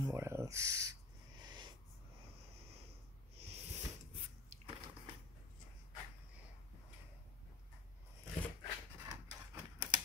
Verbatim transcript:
What else?